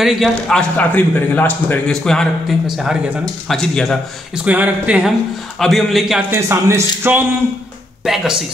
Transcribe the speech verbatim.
करें क्या, आखिरी में करेंगे, लास्ट में करेंगे। इसको यहाँ रखते हैं, वैसे हार गया था ना, हाँ जीत गया था। इसको यहाँ रखते हैं हम। अभी हम लेके आते हैं सामने स्ट्रॉम पेगासस।